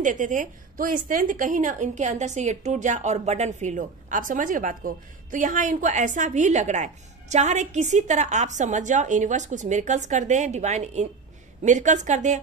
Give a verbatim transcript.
देते थे तो स्ट्रेंथ कहीं ना इनके अंदर से ये टूट जाए और बर्डन फील हो। आप समझ गए बात को। तो यहाँ इनको ऐसा भी लग रहा है, चाह रहे किसी तरह आप समझ जाओ, यूनिवर्स कुछ मिरेकल्स कर दें, डिवाइन मिरेकल्स कर दें